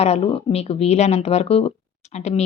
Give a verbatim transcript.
మీకు వీలైనంత వరకు అంటే మీ